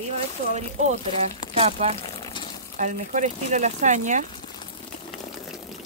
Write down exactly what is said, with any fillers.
Iba a esto va a abrir otra capa al mejor estilo lasaña.